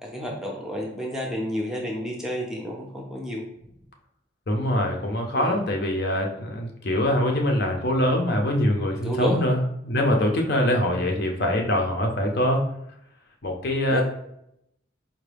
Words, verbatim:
Các cái hoạt động ở bên gia đình, nhiều gia đình đi chơi thì nó cũng không có nhiều. Đúng rồi, cũng, ơ, khó lắm Ừm. tại vì, ờ, ờ, kiểu, Thành phố Hồ Chí Minh là thành phố lớn mà với nhiều người sinh Đúng sống rồi. nữa. Nếu mà tổ chức, ơ, lễ hội vậy thì phải đòi hỏi phải có một cái, Rất ơ